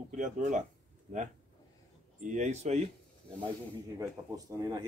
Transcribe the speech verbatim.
O criador lá, né? E é isso aí. É mais um vídeo que vai estar postando aí na rede.